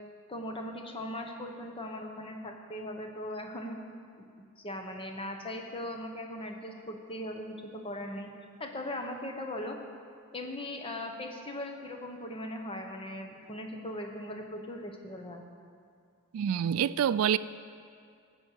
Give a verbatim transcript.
তো মোটামুটি ছ মাস পর্যন্ত আমার ওখানে থাকতেই হবে। তো এখন যা মানে না চাইতেও আমাকে এখন অ্যাডজাস্ট করতেই হবে, কিছু তো করার নেই। হ্যাঁ, তবে আমাকে এটা বলো, এমনি আহ ফেস্টিভ্যাল কিরকম পরিমাণে হয়? মানে শুনেছি তো ওয়েস্ট বেঙ্গলে প্রচুর ফেস্টিভ্যাল হয়। হুম, এ তো বলে